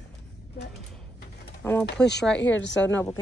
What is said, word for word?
I'm gonna push right here so Noble can